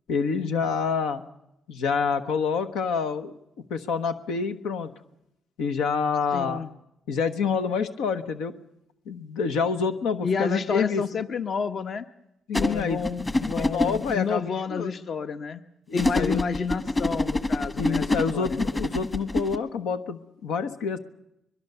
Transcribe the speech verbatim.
Ele já já coloca o pessoal na P e pronto. E já Sim. e já desenrola uma história, entendeu? Já os outros não, vão E ficar as na histórias são entrevista. sempre novas, né? Sim, Vão, aí vão, vão inova e acaba inovando as misturando. histórias, né? Tem mais Aí, imaginação, no caso, né? As isso, aí os outros, histórias. os outros não colocam, bota várias crianças